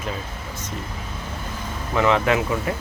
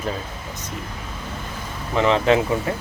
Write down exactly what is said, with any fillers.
మనం వద్దనుకుంటే